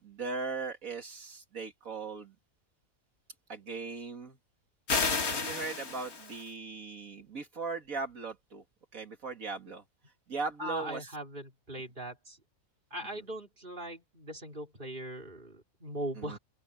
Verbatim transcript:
There is they called a game. Have you heard about the before Diablo two? Okay, before Diablo. Uh, Diablo I was haven't played that. I, I Mhm, don't like the single player MOBA. mhm.